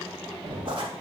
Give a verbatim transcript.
(no speech)